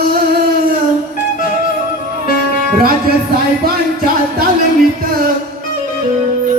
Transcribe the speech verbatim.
राजसाहेबांच्या तालमीत